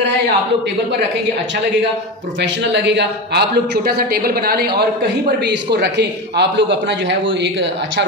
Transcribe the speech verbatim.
है या आप लोग टेबल पर रखेंगे अच्छा लगेगा, प्रोफेशनल लगेगा। आप लोग छोटा सा टेबल बना लें और कहीं पर भी इसको रखें, आप लोग अपना जो है वो एक अच्छा